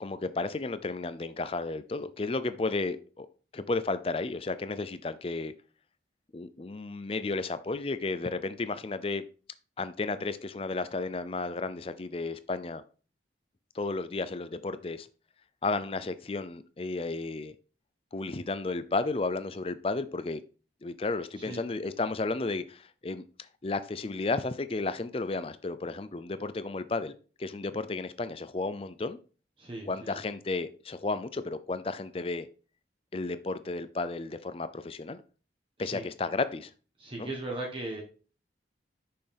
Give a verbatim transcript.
como que parece que no terminan de encajar del todo. ¿Qué es lo que puede, o qué puede faltar ahí? O sea, ¿qué necesitan? ¿Que u- un medio les apoye? Que de repente, imagínate, Antena tres, que es una de las cadenas más grandes aquí de España, todos los días en los deportes, hagan una sección eh, eh, publicitando el pádel o hablando sobre el pádel, porque, eh, claro, lo estoy Sí, pensando, estamos hablando de em, la accesibilidad hace que la gente lo vea más, pero, por ejemplo, un deporte como el pádel, que es un deporte que en España se juega un montón, sí, ¿cuánta sí. gente se juega mucho, pero cuánta gente ve el deporte del pádel de forma profesional? Pese a que Sí, está gratis, sí que ¿no? es verdad que